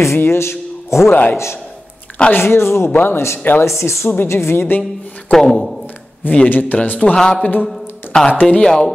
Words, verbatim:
vias rurais. As vias urbanas, elas se subdividem como via de trânsito rápido, arterial